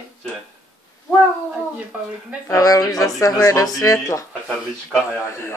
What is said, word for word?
Wow. Pavel už zasahuje do světla.